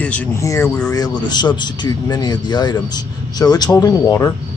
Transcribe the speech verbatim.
is in here we were able to substitute many of the items. So it's holding water.